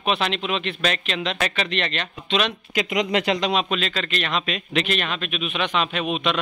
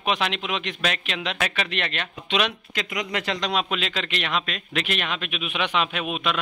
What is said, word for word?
को आसानी पूर्वक इस बैग के अंदर पैक कर दिया गया। तुरंत के तुरंत मैं चलता हूँ आपको लेकर के यहाँ पे। देखिए यहाँ पे जो दूसरा सांप है वो उतर